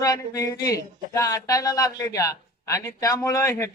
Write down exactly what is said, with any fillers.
आणि विहिरी त्या आटायला लागलेल्या आणि त्यामुळं हे